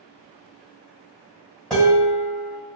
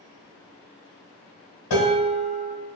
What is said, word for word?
(no speech)